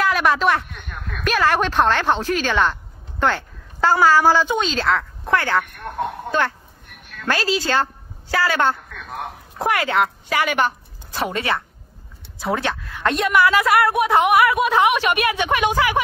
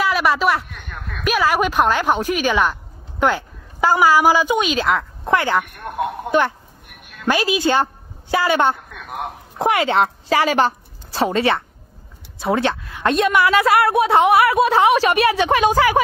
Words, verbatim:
下来吧，对吧？别来回跑来跑去的了。对，当妈妈了，注意点儿，快点儿。对，没敌情，下来吧，快点儿，下来吧。瞅着点，瞅着点。哎呀妈，那是二锅头，二锅头，小辫子，快搂菜，快！